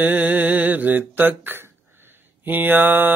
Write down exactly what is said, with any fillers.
तक या